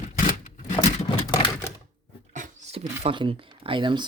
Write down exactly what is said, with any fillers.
Stupid fucking items.